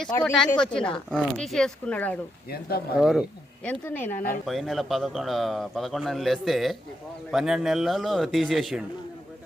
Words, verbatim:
తీసుకోవడానికి వచ్చిన తీసేసుకున్నాడు. ఎవరు ఎంత పై నెల పదకొండు పదకొండు నెలలు వేస్తే పన్నెండు నెలలు తీసేసిండు.